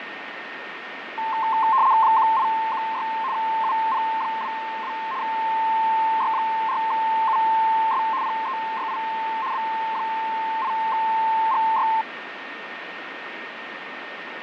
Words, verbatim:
(no speech)